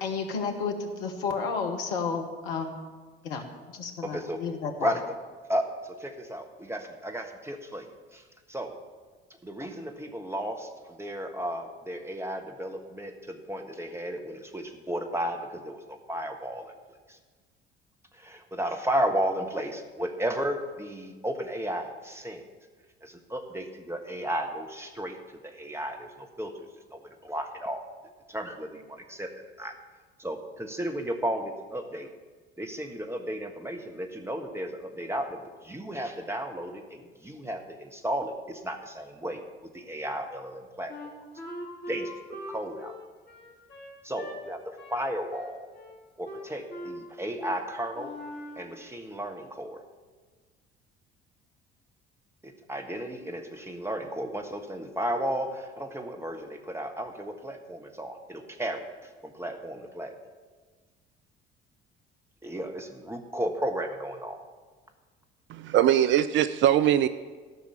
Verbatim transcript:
and you connect with the four oh, so, um, you know, just gonna okay, so, leave that there. Uh, so check this out. We got some, I got some tips for you. So the reason the people lost their uh, their A I development to the point that they had it when it switched from four to five, because there was no firewall in place. Without a firewall in place, whatever the OpenAI sends as an update to your A I goes straight to the A I. There's no filters. There's no way to block it off. It determines whether you want to accept it or not. So consider when your phone gets an update, they send you the update information, let you know that there's an update out there, but you have to download it and you have to install it. It's not the same way with the A I L L M platforms. They just put the code out. So you have to firewall or protect the A I kernel and machine learning core. It's identity and it's machine learning core. Once those things firewall, I don't care what version they put out. I don't care what platform it's on. It'll carry from platform to platform. Yeah, there's some root core programming going on. I mean, it's just so many